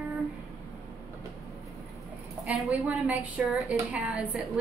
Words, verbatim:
And we want to make sure it has at least